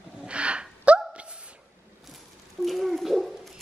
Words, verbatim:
Oops!